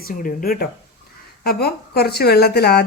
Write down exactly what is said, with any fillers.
കൂടി ഉണ്ട് കേട്ടോ. അപ്പം കുറച്ച് വെള്ളത്തിൽ ആദ്യം